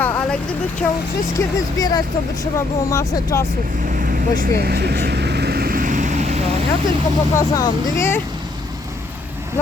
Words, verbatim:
Ale gdyby chciał wszystkie wyzbierać, to by trzeba było masę czasu poświęcić. No, ja tylko pokazałam dwie.